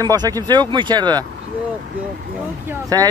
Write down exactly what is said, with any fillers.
Başka kimse yok mu içeride? Yok yok yok. Sen